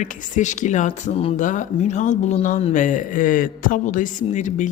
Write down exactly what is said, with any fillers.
Merkez Teşkilatı'nda münhal bulunan ve e, tabloda isimleri belirli